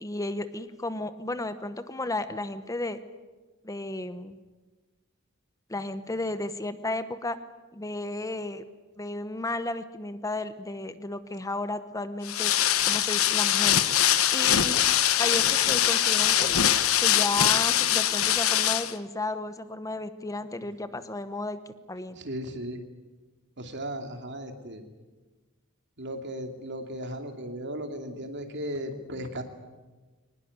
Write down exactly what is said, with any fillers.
Y ellos, y como, bueno, de pronto como la, la gente de, de la gente de, de cierta época ve, ve mal la vestimenta de, de, de lo que es ahora actualmente, como se dice la mujer. Y hay otros que consideran que, que ya de pronto esa forma de pensar o esa forma de vestir anterior ya pasó de moda y que está bien. Sí, sí. O sea, ajá, este, lo que, lo que, ajá, lo que veo, lo que te entiendo es que, pues,